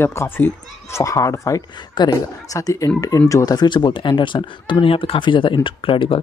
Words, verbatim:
अब काफ़ी hard fight करेगा। साथ ही एंड एंड जो होता है, फिर से बोलते हैं एंडरसन, तुमने यहाँ पे काफ़ी ज़्यादा इनक्रेडिबल